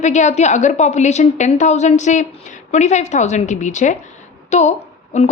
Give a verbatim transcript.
पे क्या होती है, अगर पॉपुलेशन टेन थाउजेंड से ट्वेंटी फाइव थाउजेंड के बीच है तो